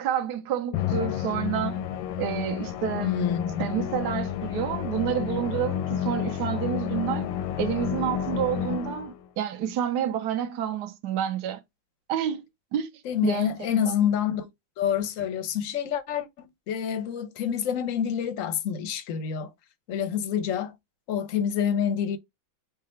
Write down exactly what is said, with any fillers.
bir pamuktur, sonra e, işte Hımm. e, miseler sürüyor. Bunları bulunduralım ki sonra üşendiğimiz günler elimizin altında olduğunda yani üşenmeye bahane kalmasın bence. Değil mi? En Gerçekten. azından do doğru söylüyorsun. Şeyler, eee, bu temizleme mendilleri de aslında iş görüyor. Böyle hızlıca o temizleme mendili